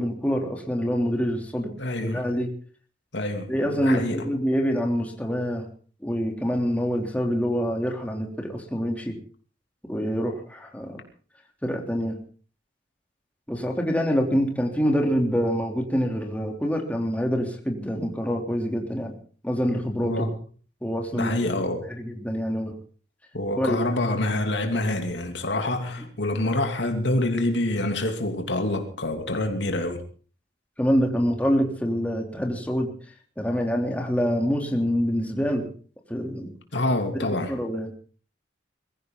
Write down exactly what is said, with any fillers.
من كولر اصلا اللي هو المدير السابق في ايوه، الاهلي. ايوه، ليه اصلا ده حقيقة. المفروض يبعد عن مستواه، وكمان ان هو السبب اللي هو يرحل عن الفريق اصلا ويمشي ويروح آه، فرقة تانية. بس اعتقد يعني لو كان كان في مدرب موجود تاني غير كولر كان هيقدر يستفيد من قراره كويس جدا يعني، نظرا لخبراته. اه، هو ده اصلا حقيقة. مهاري جدا يعني. هو كويس. كهربا مه- لعيب مهاري يعني بصراحة. ولما راح الدوري الليبي أنا شايفه تألق بطريقة كبيرة أوي. كمان ده كان متألق في الاتحاد السعودي، كان عامل يعني أحلى موسم بالنسبة له في اه، تاريخ طبعا. الكروي يعني.